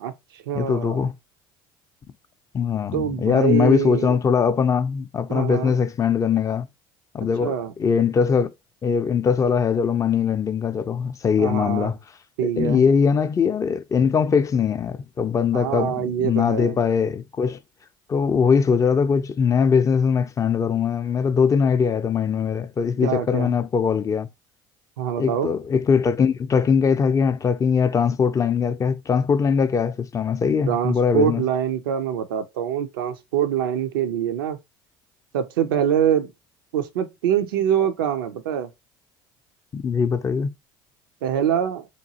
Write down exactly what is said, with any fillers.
अच्छा। ये तो देखो। तो हाँ यार, मैं भी सोच रहा हूँ भाई। थोड़ा अपना अपना हाँ हाँ। बिजनेस एक्सपेंड करने का। अब देखो, अच्छा। ये इंटरेस्ट का, ये इंटरेस्ट वाला है, चलो मनी लेंडिंग का, चलो सही है हाँ मामला। हाँ। ठीक लेकिन है। ये भी है ना कि यार, इनकम फिक्स नहीं है यार, कब बंदा कब हाँ ये तो ना है। दे पाए कुछ। तो वही सोच रहा था कुछ नया बिजनेस में एक्सपेंड करूँ मैं। मेरा दो तीन आइडिया आया था माइंड में मेरे, तो इसी क्या चक्कर में क्या। मैंने आपको कॉल किया। हाँ एक बताओ। तो एक तो ट्रकिंग ट्रकिंग का ही था कि हाँ, ट्रकिंग या ट्रांसपोर्ट लाइन का क्या, ट्रांसपोर्ट लाइन का क्या सिस्टम है, सही है, बुरा है ट्रांसपोर्ट बिजनेस? लाइन का मैं बताता हूँ। ट्रांसपोर्ट लाइन के लिए ना, सबसे पहले उसमें तीन चीजों का काम है, पता है। जी बताइए। पहला,